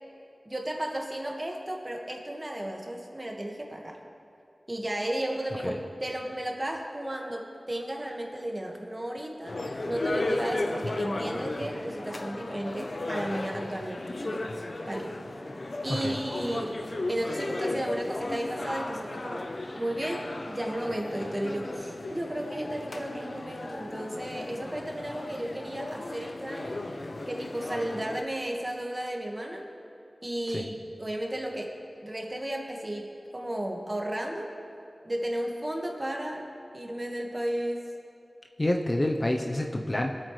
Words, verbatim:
yo te patrocino esto, pero esto es una deuda, eso es- me lo tienes que pagar. Y ya ella un punto me dijo, Ok. te lo, me lo pagas cuando tengas realmente el dinero, no ahorita, no te lo diga eso, porque entiendo que tu situación es diferente a la mía actualmente. Vale. Y en otras circunstancias, alguna cosita ahí pasada, entonces, muy bien, ya es el momento. Y tú yo, yo creo que ya también creo que es el momento. Entonces, eso fue también algo que yo quería hacer este año, que tipo saldarme de esa deuda de mi hermana. Sí. Y obviamente lo que resta voy a empezar como ahorrando de tener un fondo para irme del país. Irte del país, ese es tu plan.